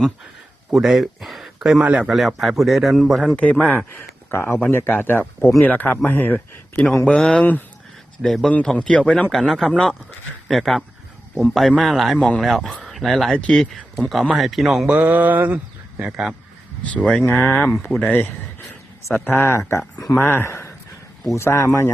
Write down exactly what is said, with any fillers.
ผู้ใดเคยมาแล้วก็แล้วไปผู้ใดดันบ่ท่านเคยมาก็เอาบรรยากาศจากผมนี่แหละครับมาให้พี่น้องเบิ้งได้เบิ้งท่องเที่ยวไปน้ำกันนะครับเนาะเนี่ยครับผมไปมาหลายหม่องแล้วหลายๆที่ผมก็มาให้พี่น้องเบิ้งเนี่ยครับสวยงามผู้ใดศรัทธาก็มาปูซ่ามา